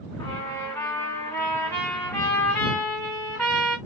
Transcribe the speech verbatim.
(no speech)